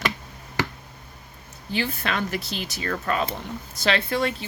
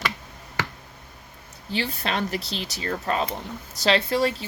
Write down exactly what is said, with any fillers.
you've found the key to your problem. So I feel like you